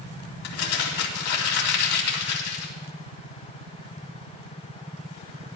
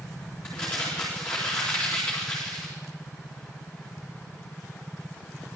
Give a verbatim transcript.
(no speech)